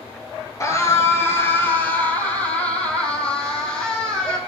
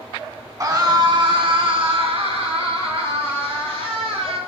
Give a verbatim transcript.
(no speech)